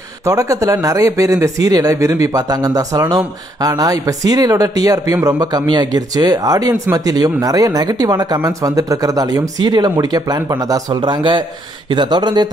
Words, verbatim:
தொடக்கத்துல நிறைய பேர் இந்த சீரியலை விரும்பி பார்த்தாங்கன்னு தான் சொல்லணும். ஆனா இப்ப சீரியலோட டிஆர்பியும் ரொம்ப கம்மியாகிருச்சு. ஆடியன்ஸ் மத்தியிலும் நிறைய நெகட்டிவான கமெண்ட்ஸ் வந்துட்டு இருக்கிறதாலையும் சீரியலை முடிக்க பிளான் பண்ணதா சொல்றாங்க. இதை தொடர்ந்து